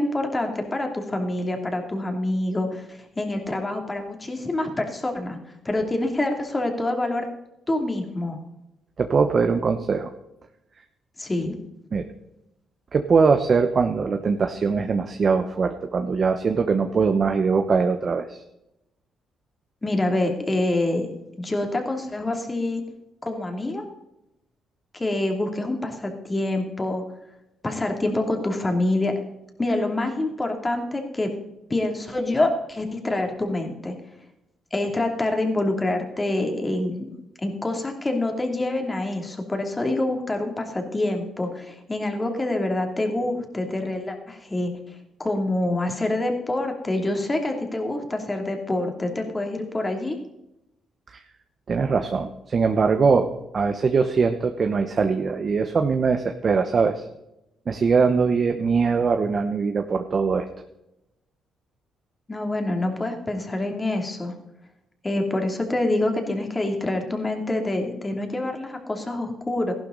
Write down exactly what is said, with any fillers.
importante para tu familia, para tus amigos, en el trabajo, para muchísimas personas, pero tienes que darte sobre todo el valor tú mismo. ¿Te puedo pedir un consejo? Sí. Mira, ¿qué puedo hacer cuando la tentación es demasiado fuerte, cuando ya siento que no puedo más y debo caer otra vez? Mira, ve, eh, yo te aconsejo así como amiga que busques un pasatiempo, pasar tiempo con tu familia. Mira, lo más importante que pienso yo es distraer tu mente, es tratar de involucrarte en, en cosas que no te lleven a eso. Por eso digo buscar un pasatiempo, en algo que de verdad te guste, te relaje, como hacer deporte. Yo sé que a ti te gusta hacer deporte, ¿te puedes ir por allí? Tienes razón. Sin embargo, a veces yo siento que no hay salida y eso a mí me desespera, ¿sabes? Me sigue dando miedo a arruinar mi vida por todo esto. No, bueno, no puedes pensar en eso. Eh, por eso te digo que tienes que distraer tu mente de, de no llevarlas a cosas oscuras.